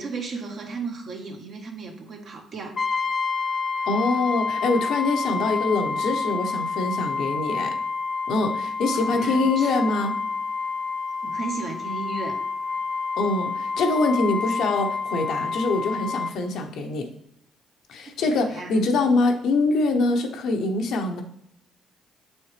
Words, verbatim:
特别适合和他们合影，因为他们也不会跑调。哦，哎，我突然间想到一个冷知识，我想分享给你。哎，嗯，你喜欢听音乐吗？我很喜欢听音乐。嗯，这个问题你不需要回答，就是我就很想分享给你。这个你知道吗？音乐呢是可以影响